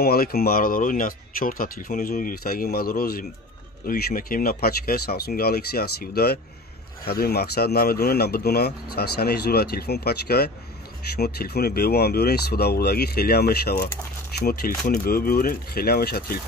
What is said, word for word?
Assalamualaikum baradaro, ин чор та телефони зӯ гирифтагӣ мадрози рӯиш мекунем на пачка Samsung Galaxy эс севдаҳ кадои мақсад намедонед на бидуна сарсанеш зӯра телефон пачка шумо телефони беҳу ам биёрен истифода бурдагӣ хеле ам мешава шумо телефони беҳу биёрен хеле ам мешава